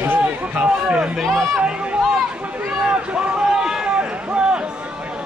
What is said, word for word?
How thin they must be.